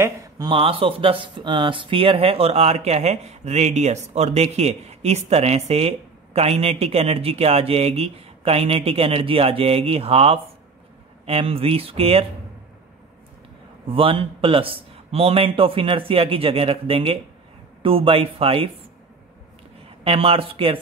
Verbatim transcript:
Mass of the sphere है और are क्या है, रेडियस। और देखिए इस तरह से काइनेटिक एनर्जी क्या आ जाएगी, काइनेटिक एनर्जी आ जाएगी half M we square one plus moment of inertia की जगह रख देंगे two by five M R square